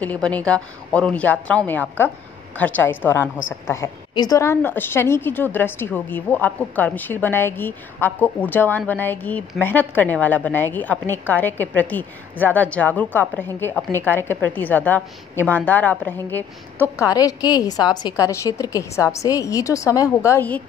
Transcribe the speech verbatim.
के लिए बनेगा और उन यात्राओं में आपका खर्चा इस दौरान हो सकता है। इस दौरान शनि की जो दृष्टि होगी वो आपको कर्मशील बनाएगी, आपको ऊर्जावान बनाएगी, मेहनत करने वाला बनाएगी। अपने कार्य के प्रति ज़्यादा जागरूक आप रहेंगे, अपने कार्य के प्रति ज़्यादा ईमानदार आप रहेंगे। तो कार्य के हिसाब से, कार्य क्षेत्र के हिसाब से ये जो समय होगा ये